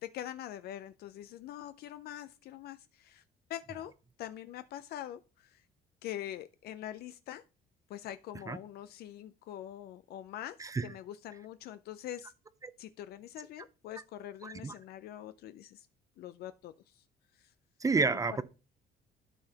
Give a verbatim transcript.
te quedan a deber, entonces dices: "No, quiero más, quiero más". Pero también me ha pasado que en la lista, pues, hay como Ajá. unos cinco o más que me gustan mucho. Entonces, si te organizas bien, puedes correr de un escenario a otro y dices: "Los veo a todos". Sí, a Pero a bueno.